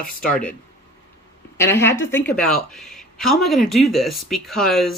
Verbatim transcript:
started. And I had to think about, how am I going to do this? Because